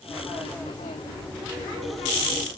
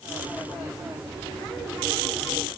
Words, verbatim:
(no speech)